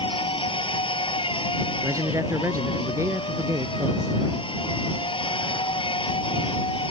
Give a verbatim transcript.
Regiment after regiment, brigade after brigade close.